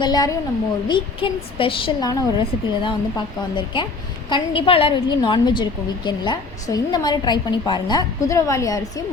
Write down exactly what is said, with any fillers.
எல்லாரையும் நம்ம ஒரு வீக்கெண்ட் ஸ்பெஷலான ஒரு ரெசிபியில் தான் வந்து பார்க்க வந்திருக்கேன். கண்டிப்பாக எல்லோரும் வீட்லேயும் நான்வெஜ் இருக்கும் வீக்கெண்டில். ஸோ இந்த மாதிரி ட்ரை பண்ணி பாருங்கள். குதிரைவாலி அரிசியும்